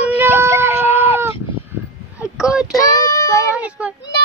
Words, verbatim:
No! I got it!